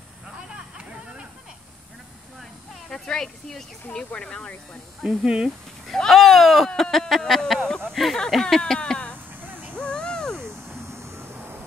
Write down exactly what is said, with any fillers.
I got, I got on my stomach. That's right, because he was just a newborn at Mallory's wedding. Mm-hmm. Oh!